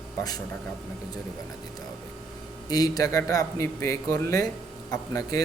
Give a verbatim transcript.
পাঁচশো টাকা আপনাকে জরিমানা দিতে হবে। এই টাকাটা আপনি পে করলে আপনাকে